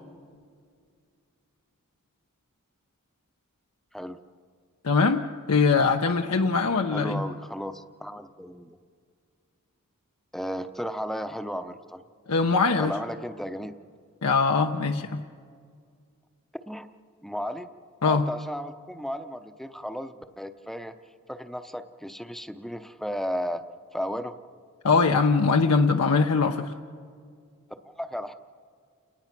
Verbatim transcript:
حلو. تمام، إيه هتعمل حلو معاه ولا حلو ايه؟ أوي، خلاص هعمل الكلام ده. آه، اقترح عليا حلو أعمله طيب. إيه، ام علي يا ولا باشا. أعملك أنت يا جميل؟ يا اه ماشي يا عم. أم علي. ما أنت اه عشان عملت أم علي مرتين خلاص بقيت فا- فاكر نفسك الشيف الشربيني في في أوانه. اه يا عم، ام علي جامده، بعملها حلو على فكره. طب أقول لك على حاجة.